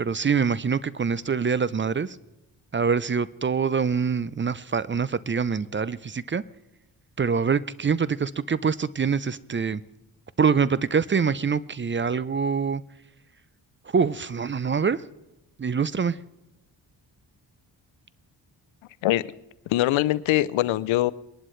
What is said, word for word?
Pero sí, me imagino que con esto del Día de las Madres, ha haber sido toda un- una, fa- una fatiga mental y física. Pero a ver, ¿qué, qué me platicas tú? ¿Qué puesto tienes este? Por lo que me platicaste, imagino que algo. Uf, no, no, no, a ver, ilústrame. Eh, Normalmente, bueno, yo